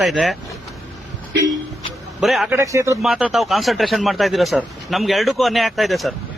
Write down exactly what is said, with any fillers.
ಇದೆ. ಬರೀ ಆ ಕಡೆ ಕ್ಷೇತ್ರದ ಮಾತ್ರ ತಾವು ಕಾನ್ಸಂಟ್ರೇಷನ್ ಮಾಡ್ತಾ ಇದ್ದೀರಾ ಸರ್. ನಮ್ಗೆ ಎರಡಕ್ಕೂ ಅನ್ಯಾಯ ಆಗ್ತಾ ಇದೆ ಸರ್.